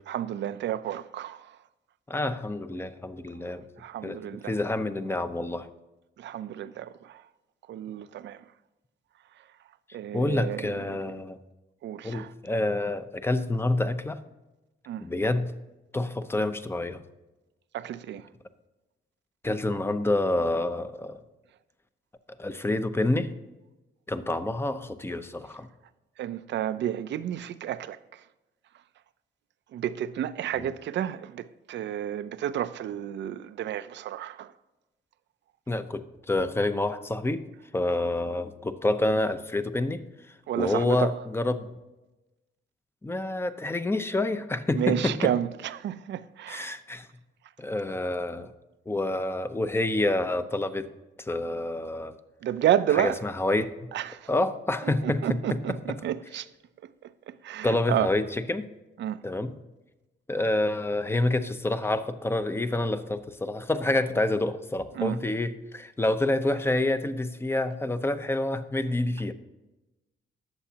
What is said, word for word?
الحمد لله، انت ايه اخبارك؟ آه الحمد لله الحمد لله. الحمد في في لله. زحام من النعم والله. الحمد لله والله، كله تمام. بقول لك إيه؟ آه قول. قول آه أكلت النهاردة أكلة مم. بجد تحفة بطريقة مش طبيعية. اكلة ايه؟ أكلت النهاردة الفريدو بيني، كان طعمها خطير الصراحة. انت بيعجبني فيك اكلك، بتتنقي حاجات كده بت... بتضرب في الدماغ بصراحة. لا، كنت خارج مع واحد صاحبي فكنت طلبت أنا الفريدو بيني ولا صاحبتك؟ وهو جرب. ما تحرجنيش شوية. ماشي كمل. آه و... وهي طلبت آه ده بجد حاجة بقى. اسمها هواي. اه. ماشي. طلبت اه. هواي تشيكن. مم. تمام. آه هي ما كانتش الصراحة عارفة تقرر ايه، فانا اللي اخترت الصراحة، اخترت حاجة كنت عايز ادوقها الصراحة، مم. فقلت ايه، لو طلعت وحشة هي تلبس فيها، لو طلعت حلوة مد ايدي فيها.